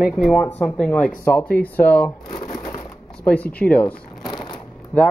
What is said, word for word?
Make me want something like salty, so spicy Cheetos.